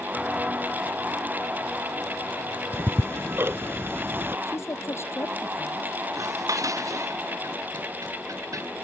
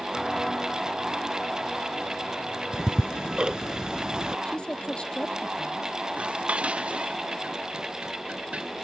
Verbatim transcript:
Qui s'attache pas plus tard.